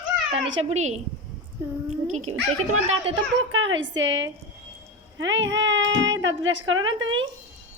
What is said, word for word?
তানিশা বুড়ি কি কি দেখি তোমার দাঁতে তো পোকা হয়েছে। হাই হাই, দাঁত ব্রাশ করো না তুমি?